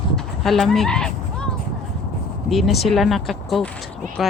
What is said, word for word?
halamig. Di na sila naka-coat o